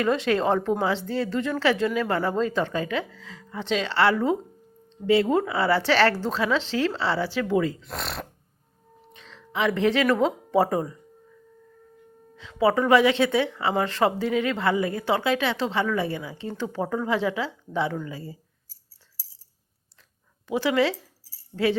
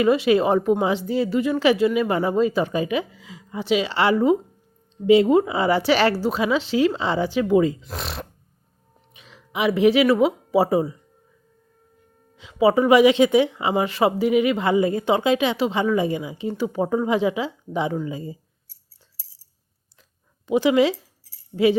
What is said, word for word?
ছিল সেই অল্প মাছ দিয়ে দুজনকার জন্য বানাবো এই তরকারিটা। আছে আলু, বেগুন, আর আছে এক দুখানা শিম, আর আছে বড়ি, আর ভেজে নেব পটল। পটল ভাজা খেতে আমার সব দিনেরই ভালো লাগে, তরকারিটা এত ভালো লাগে না, কিন্তু পটল ভাজাটা দারুণ লাগে। প্রথমে ভেজে